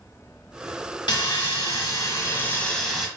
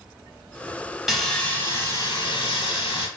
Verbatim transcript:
(no speech)